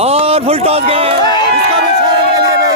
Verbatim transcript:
और full toss गए।